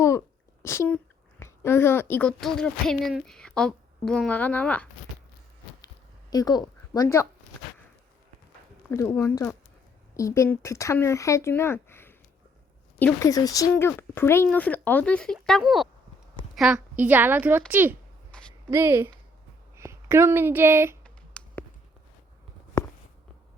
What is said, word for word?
힘 여기서 이거 두드려 패면 어 무언가가 나와. 이거 먼저 그리고 먼저 이벤트 참여해주면 이렇게 해서 신규 브레인롯을 얻을 수 있다고. 자, 이제 알아들었지? 네. 그러면 이제